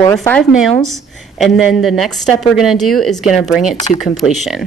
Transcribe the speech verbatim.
four or five nails, and then the next step we're going to do is going to bring it to completion.